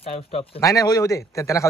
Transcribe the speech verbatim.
time stop नाही नाही होऊ दे होऊ दे त्याला खाऊ